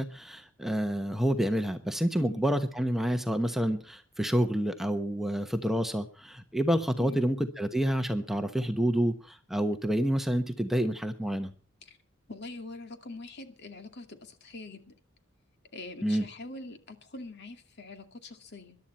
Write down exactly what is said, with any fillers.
آآ هو بيعملها، بس أنتِ مُجبرة تتعاملي معاه سواء مثلًا في شغل أو في دراسة، إيه بقى الخطوات اللي ممكن تاخديها عشان تعرفي حدوده أو تبيّني مثلًا إن أنتِ بتتضايقي من حاجات معيّنة؟ والله هو أنا رقم واحد العلاقة هتبقى سطحية جدًا، آآ مش إمم. هاحاول أدخل معاه في علاقات شخصية.